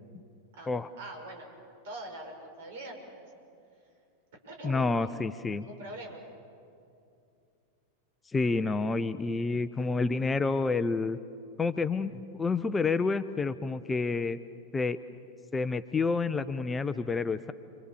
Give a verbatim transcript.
Oh, Ah, bueno, toda la responsabilidad entonces. no, sí, sí. Ningún problema. Sí, no, y, y como el dinero, el, como que es un, un superhéroe, pero como que se, se metió en la comunidad de los superhéroes,